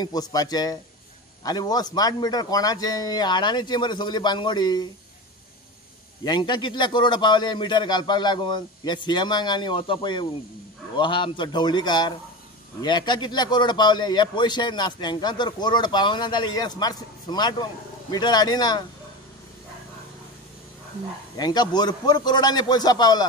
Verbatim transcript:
पोसपाचे आनी वो smart meter कोणाचे अडाणीची मरे सगळी बानगोडी हांकां कितले करोड पावले मिटर घालपाक लागून हे सीएमाक आनी होतो पळय हो आहा आमचो ढवळीकार हेका कितले करोड पावले हे पयशे नासले हांकां तर करोड पावना जाल्यार हे स्मार्ट स्मार्ट मिटर हाडिना हांकां भरपूर करोडांनी पयसो पावला।